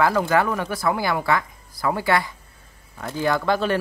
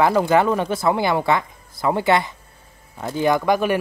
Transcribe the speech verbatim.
bán đồng giá luôn là cứ sáu mươi ngàn một cái, sáu mươi k. Đấy, thì uh, các bác cứ lên